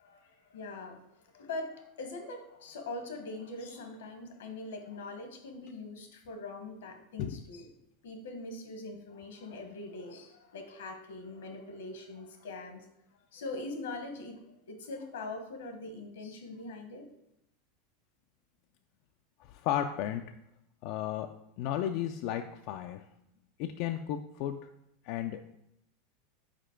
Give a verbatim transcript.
Yeah, but isn't it so also dangerous sometimes? I mean, like knowledge can be used for wrong ta- things too. People misuse information every day, like hacking, manipulation, scams. So, is knowledge it, itself powerful or the intention behind it? Far bent, uh, knowledge is like fire. It can cook food and